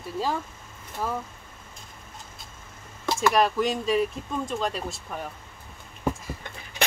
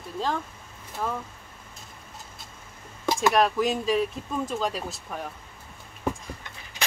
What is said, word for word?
거거든요. 어, 제가 고객님들 기쁨조가 되고 싶어요.